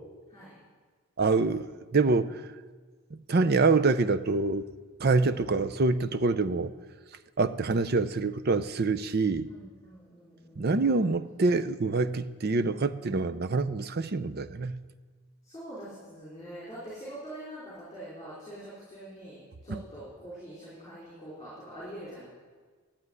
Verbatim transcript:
会う。でも、単に会うだけだと、会社とかそういったところでも会って話はすることはするし、何をもって浮気っていうのかっていうのはなかなか難しい問題だね。そうですね。だって仕事でなんか例えば昼食中にちょっとコーヒー一緒に買いに行こうかとかありえるじゃん。